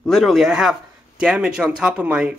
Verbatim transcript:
Literally, I have damage on top of my